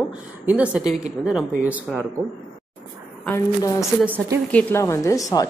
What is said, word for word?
இந்த சர்டிஃபிகேட் வந்து ரொம்ப யூஸ்ஃபுல்லாக இருக்கும். அண்ட் சில சர்டிஃபிகேட்லாம் வந்து